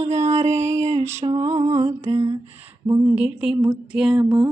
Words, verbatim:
గారే యశోద ముంగిటి ముత్యము